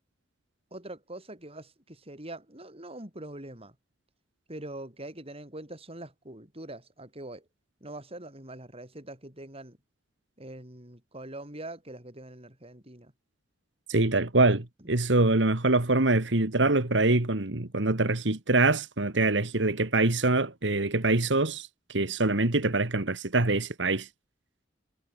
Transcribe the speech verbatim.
Otra cosa que, vas, que sería, no, no un problema, pero que hay que tener en cuenta son las culturas. ¿A qué voy? No va a ser la misma las recetas que tengan en Colombia que las que tengan en Argentina. Sí, tal cual. Eso, a lo mejor la forma de filtrarlo es por ahí con, cuando te registras, cuando te haga elegir de qué país, so- eh, de qué país sos, que solamente te aparezcan recetas de ese país.